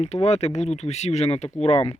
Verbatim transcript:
Монтувати будуть усі вже на таку рамку.